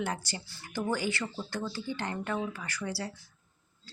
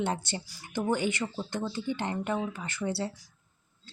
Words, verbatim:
লাগছে, তবুও এইসব করতে করতে কি টাইমটা ওর পাস হয়ে যায়।